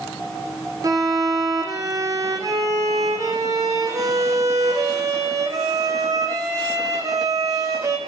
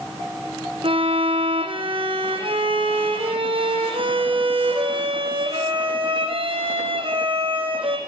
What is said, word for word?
(no speech)